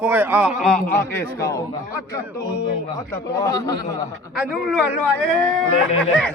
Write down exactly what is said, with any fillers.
Kowe a a a kes ka o. Atato, atato. Anong luwa-luwa eh?